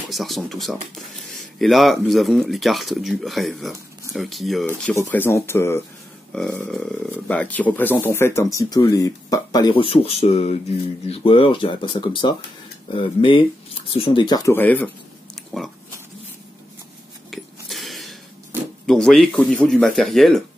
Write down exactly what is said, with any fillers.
quoi ça ressemble tout ça. Et là, nous avons les cartes du rêve, euh, qui, euh, qui représentent... Euh, Euh, bah, qui représente en fait un petit peu les pas, pas les ressources euh, du, du joueur, je dirais pas ça comme ça, euh, mais ce sont des cartes rêves, voilà. Okay. Donc vous voyez qu'au niveau du matériel,